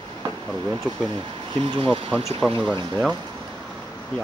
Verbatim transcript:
바로 왼쪽 편이 김중업 건축박물관인데요. 이